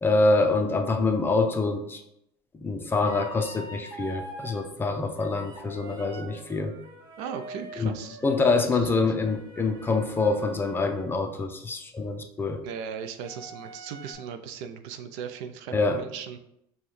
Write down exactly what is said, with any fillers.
äh, und einfach mit dem Auto und 'n Fahrer kostet nicht viel. Also, Fahrer verlangen für so 'ne Reise nicht viel. Ah, okay, Und krass. und da ist man so im im im Komfort von seinem eigenen Auto. Das ist schon ganz cool. Ja, ja, ich weiß, was du meinst. Zug ist immer bisschen du bist mit sehr vielen fremden Ja. Menschen.